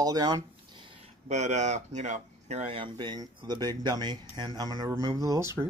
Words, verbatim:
all down. But, uh, you know, here I am being the big dummy, and I'm going to remove the little screws.